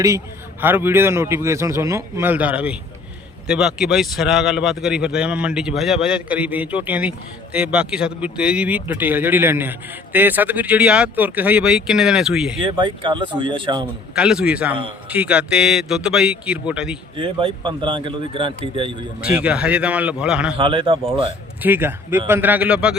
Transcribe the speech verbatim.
ਜਿਹੜੀ ਹਰ ਵੀਡੀਓ ਦਾ ਨੋਟੀਫਿਕੇਸ਼ਨ ਤੁਹਾਨੂੰ ਮਿਲਦਾ ਰਹੇ। ਤੇ ਬਾਕੀ ਬਾਈ ਸਿਰਾ ਗੱਲਬਾਤ ਕਰੀ ਫਿਰਦਾ ਮੈਂ ਮੰਡੀ 'ਚ ਬਹਿ ਜਾ ਬਹਿ ਜਾ ਕਰੀ ਪਈ ਝੋਟੀਆਂ ਦੀ। ਤੇ ਬਾਕੀ ਸਤਵੀਰ ਤੇ ਦੀ ਵੀ ਡਿਟੇਲ ਜਿਹੜੀ ਲੈਣੇ ਆ। ਤੇ ਸਤਵੀਰ ਜਿਹੜੀ ਆ ਤੁਰ ਕੇ ਸਹੀ ਬਾਈ ਕਿੰਨੇ ਦਿਨਾਂ ਸੂਈ ਹੈ? ਇਹ ਬਾਈ ਕੱਲ ਸੂਈ ਆ ਸ਼ਾਮ ਨੂੰ। ਕੱਲ ਸੂਈ ਸ਼ਾਮ ਠੀਕ ਆ। ਤੇ ਦੁੱਧ ਬਾਈ ਕੀ ਰਿਪੋਰਟ ਹੈ ਦੀ? ਇਹ ਬਾਈ ਪੰਦਰਾਂ ਕਿਲੋ ਦੀ ਗਾਰੰਟੀ ਤੇ ਆਈ ਹੋਈ ਹੈ। ਠੀਕ ਆ ਹਜੇ ਤਾਂ ਮਤਲਬ ਬੋਲਾ ਹਨਾ? ਹਾਲੇ ਤਾਂ ਬੋਲਾ ਹੈ। ਠੀਕ ਆ ਵੀ ਪੰਦਰਾਂ ਕਿਲੋ ਆਪਾਂ